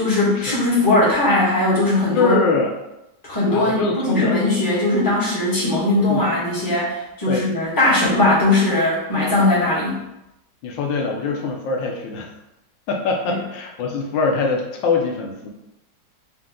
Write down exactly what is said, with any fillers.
就是是不是伏尔泰，还有就是很多是很多不仅是文学，就是当时启蒙运动啊那些就是对，大神吧，都是埋葬在那里。你说对了，我就是冲着伏尔泰去的，我是伏尔泰的超级粉丝。